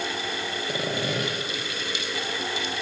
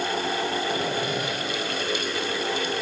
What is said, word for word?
(no speech)